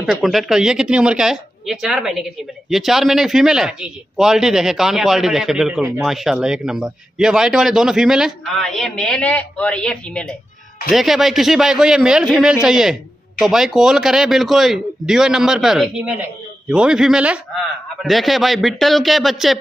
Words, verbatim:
पे कॉन्टेक्ट कर। ये कितनी उम्र का है? ये चार महीने की फीमेल है। ये चार महीने की फीमेल है। जी जी। क्वालिटी देखे, कान क्वालिटी देखे, बिल्कुल माशाल्लाह एक नंबर। ये व्हाइट वाले दोनों फीमेल है? हाँ, ये मेल है और ये फीमेल है। देखे भाई, किसी भाई को ये मेल फीमेल चाहिए तो भाई कॉल करे, बिल्कुल दिए नंबर पर। फीमेल है, वो भी फीमेल है। देखे भाई, बिट्टल के बच्चे